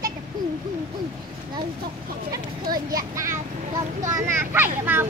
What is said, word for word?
cái chụp phun phun phun rồi chọc chọc rất là khơi vậy ta đồng cho là thấy vào